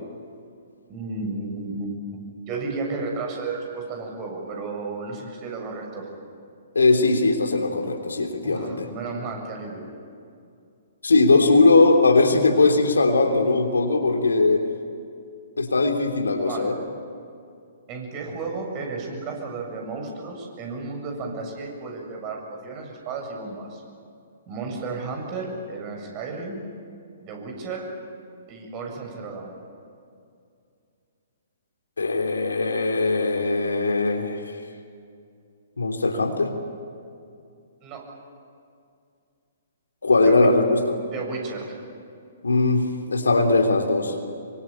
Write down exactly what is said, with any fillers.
Mm, yo diría que retraso de respuesta en un juego, pero no sé si estoy en lo correcto. Eh, sí, sí, estás en lo correcto, sí, efectivamente. Uf, menos mal, que alivio. Sí, dos uno, a ver si te puedes ir salvando, ¿no? Un poco, porque está difícil la cosa. Vale. ¿En qué juego eres un cazador de monstruos en un mundo de fantasía y puedes preparar pociones, espadas y bombas? Monster Hunter, el Skyrim, The Witcher y Horizon Zero Dawn. Eh... ¿Monster Hunter? No. ¿Cuál era la respuesta? The Witcher. Mm, estaba entre esas dos.